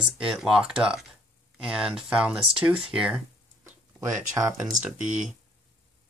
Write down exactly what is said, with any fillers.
it locked up and found this tooth here, which happens to be